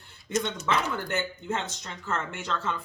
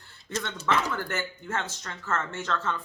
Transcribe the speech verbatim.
Because at the bottom of the deck, you have a Strength card, Major Arcana